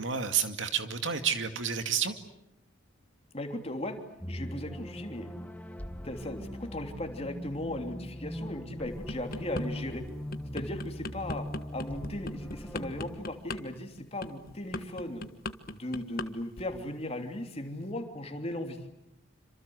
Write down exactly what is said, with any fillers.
Moi, ça me perturbe autant et tu lui as posé la question? Bah, écoute, heu, ouais, je lui ai posé la question, je lui ai dit: «Mais tu ça pourquoi tu enlèves pas directement les notifications?» Il me dit: «Bah, écoute, j'ai appris à les gérer». C'est-à-dire que c'est pas à mon télé et ça, ça m'avait un peu marqué. Il m'a dit: «C'est pas à mon téléphone de de de faire venir à lui, c'est moi quand j'en ai l'envie».